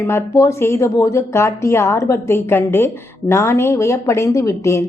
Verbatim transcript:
மற்போர் செய்தபோது காட்டிய ஆர்வத்தை கண்டு நானே வியப்படைந்து விட்டேன்.